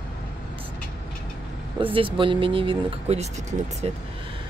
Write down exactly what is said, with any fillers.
Вот здесь более-менее видно, какой действительно цвет.